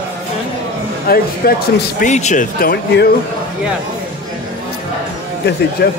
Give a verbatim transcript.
I expect some speeches, don't you? Yes. Because it just